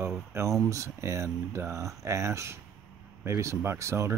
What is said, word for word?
of elms and uh, ash, maybe some box elder.